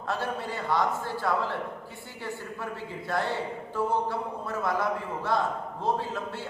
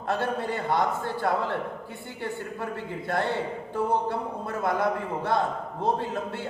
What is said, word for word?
अगर मेरे हाथ से चावल किसी के सिर पर भी गिर जाए तो वो कम उम्र वाला भी होगा, वो भी लंबी